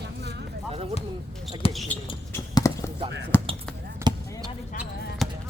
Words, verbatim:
ถ้าสมมติมึงไอ้เหี้ยมึงสั่นสุด